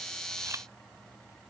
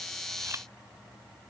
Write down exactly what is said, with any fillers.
(no speech)